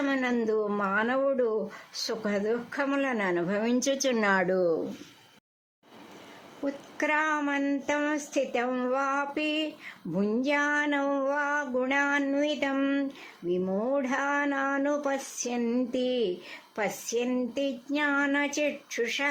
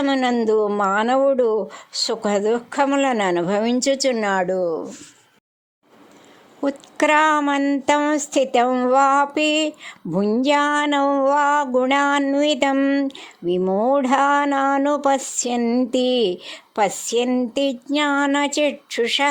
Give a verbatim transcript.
నందు మానవుడు సుఖదుఖములను అనుభవించుచున్నాడు. ఉత్క్రామంతం స్థితం వాపి భుంజానం వా గుణాన్వితం విమూఢానానుపశ్యంతి పశ్యంతి జ్ఞానచక్షుష.